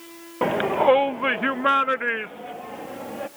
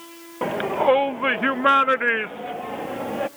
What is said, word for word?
of the humanities.